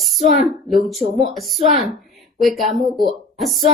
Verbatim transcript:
စွမ်းလုံခြုံမှုအစွမ်းကွယ်ကာမှုကိုအစွမ်း